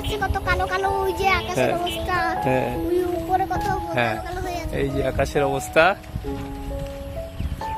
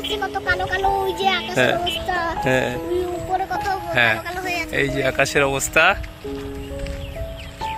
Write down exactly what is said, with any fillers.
কত কালো কালো ওই যে আকাশের অবস্থা, হ্যাঁ উপরে কত কালো কালো হয়ে আছে, এই যে আকাশের অবস্থা।